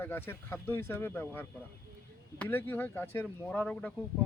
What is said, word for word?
গাছের খাদ্য হিসাবে ব্যবহার করা দিলে কি হয় গাছের মরা রোগটা খুব কম